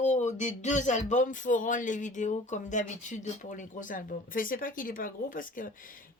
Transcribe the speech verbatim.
Oh, des deux albums feront les vidéos comme d'habitude pour les gros albums. Enfin, c'est pas qu'il est pas gros parce que